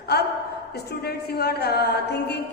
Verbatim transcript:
अब students, you are thinking